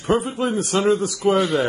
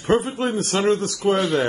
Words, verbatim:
Perfectly in the center of the square there.